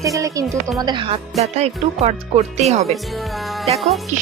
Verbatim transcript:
গেলে কিন্তু তোমাদের হাত ব্যথা একটু করতেই হবে। দেখো কি